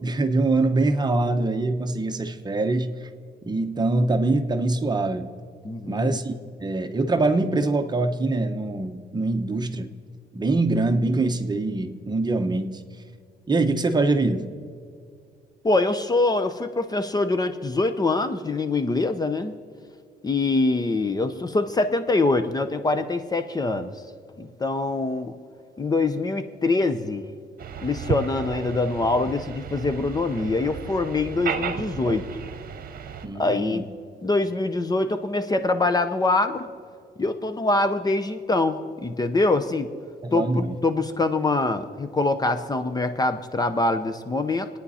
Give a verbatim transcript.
de um ano bem ralado aí, eu consegui essas férias, e então tá bem, tá bem suave. Uhum. Mas assim, é, eu trabalho numa empresa local aqui, né, no, numa indústria bem grande, bem conhecida aí mundialmente. E aí, o que que você faz da vida? Pô, eu sou, eu fui professor durante dezoito anos de língua inglesa, né? E eu sou sou de setenta e oito, né? Eu tenho quarenta e sete anos. Então, em dois mil e treze, lecionando ainda, dando aula, eu decidi fazer agronomia. E eu formei em dois mil e dezoito. Aí, Hum, em dois mil e dezoito, eu comecei a trabalhar no agro e eu tô no agro desde então, entendeu? Assim, tô, legal pro- demais. tô buscando uma recolocação no mercado de trabalho nesse momento.